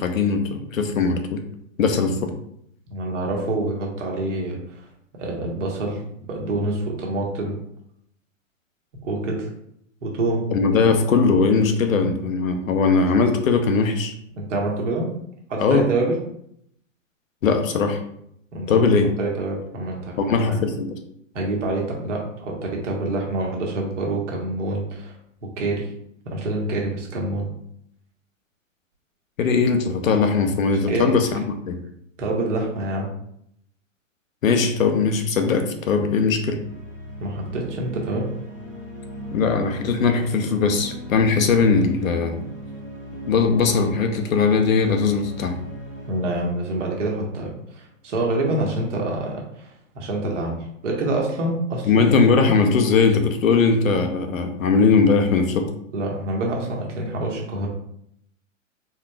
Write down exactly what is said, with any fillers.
عجينه تفرم على طول، دخل الفرن. أنا اللي أعرفه بيحط عليه آه، بصل، بقدونس وطماطم وكده وتوم. طب ما ده في كله، ايه المشكلة؟ هو انا عملته كده كان وحش. أنت عملته كده؟ حطيت عليه اه. توابل؟ لا بصراحة. أنت طب المفروض تحط عليه ايه؟ توابل هو عملتها. ملح وفلفل بس. هجيب عليه ط... لا، تحط عليه توابل لحمة و11 بهار وكمون وكاري. لا، مش لازم كاري، بس كمون. ايه ايه اللي انت بتحطها اللحمة المفرومة دي؟ انت كاري، بتهجص يا عم ولا ايه؟ توابل لحمة يا عم. ماشي، طب ماشي، مصدقك في التوابل، ايه المشكلة؟ ما حطيتش انت توابل؟ لا انا حطيت ملح وفلفل بس، بعمل حساب ان البصل والحاجات اللي بتقول عليها دي هي اللي هتظبط الطعم. لا يا عم، لازم بعد كده تحط توابل. بس هو غالبا عشان انت عشان انت اللي عامله غير كده اصلا اما انت اصلا. امبارح عملتوه ازاي؟ انت كنت بتقولي انت عاملينه امبارح بنفسكم. لا، احنا امبارح اصلا اكلين حواوشي القاهرة.